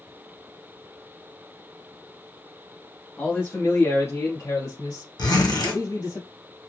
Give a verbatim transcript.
All his familiarity and carelessness leaves me disappointed.